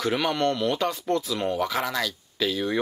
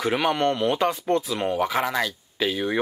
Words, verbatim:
車もモータースポーツもわからないっていうよ